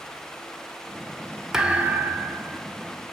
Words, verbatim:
(no speech)